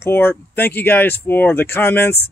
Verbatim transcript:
support. Thank you guys for the comments.